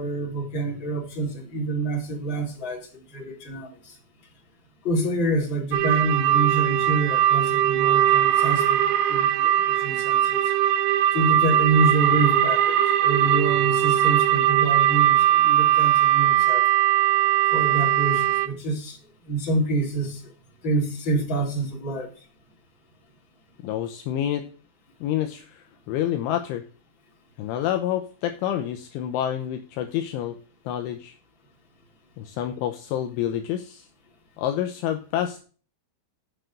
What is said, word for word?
volcanic eruptions, and even massive landslides can trigger tsunamis. Coastal areas like Japan, Indonesia, and Chile are constantly monitoring seismic activity and using sensors to detect unusual wave patterns. Early warning systems can provide minutes or even tens of minutes out for evacuations, which is, in some cases, saves, saves thousands of lives. Those minute, minutes really matter, and I love how technology is combined with traditional knowledge. In some coastal villages, elders have passed